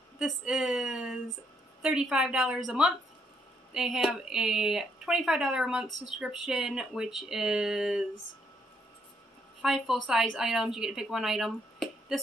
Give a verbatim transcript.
This is thirty-five dollars a month. They have a twenty-five dollars a month subscription, which is five full-size items. You get to pick one item.